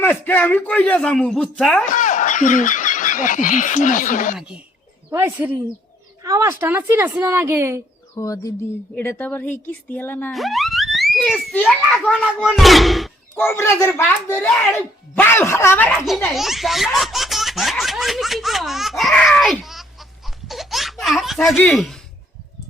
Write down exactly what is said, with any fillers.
আজকে আমি কইরা যামু বুঝছা কত চিনা চিনা লাগে ওই সরি আওয়াজটা না চিনা চিনা লাগে হো দিদি এটা তো আবার এই কিস্তি এলা না কিস্তি এলা কোনা কোনা কোবরাদের বাপ ধরে আরে বাল হালাবা রাখি নাই বুঝছালা আমি কি কই এই আচ্ছা কি